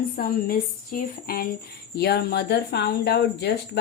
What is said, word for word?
some mischief and your mother found out just by